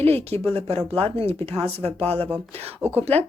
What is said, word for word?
які були переобладнані під газове паливо. У комплект